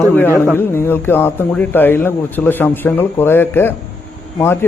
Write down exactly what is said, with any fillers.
നിങ്ങൾക്ക് ആത്തൻകുടി ടൈലിനെ കുറിച്ചുള്ള സംശയങ്ങൾ കുറേയൊക്കെ മാറ്റി